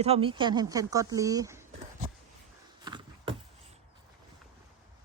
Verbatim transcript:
Tommy can him can got Lee